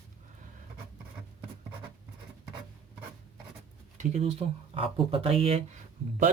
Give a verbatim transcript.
ठीक है दोस्तों, आपको पता ही है बस